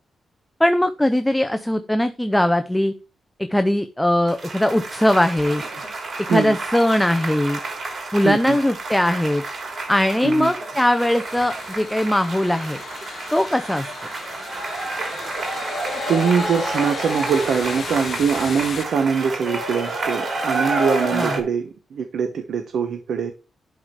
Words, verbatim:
पण मग कधीतरी असं होतं ना, की गावातली एखादी अ, एखादा उत्सव आहे, एखादा हं. सण आहे, हं, मुलांना हं. सुट्ट्या आहेत आणि हं, हं. मग त्यावेळचं जे काही माहोल आहे, तो कसा असतो? तुम्ही जर सणाचा माहोल पाहिला ना, तर अगदी आनंदच आनंद सगळीकडे असतो. आनंदी हं. आनंदीकडे, इकडे-तिकडे चोहीकडे.